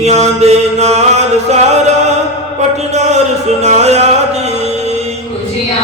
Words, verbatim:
ਦੇ ਨਾਲ ਸਾਰਾ ਪਟਨਾ ਰਸਨਾਇਆ ਜੀ।